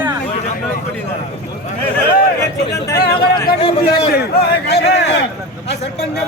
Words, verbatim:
સરપંચ